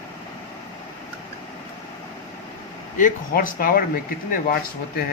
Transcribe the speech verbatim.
एक horse power में कितने वाट्स होते हैं?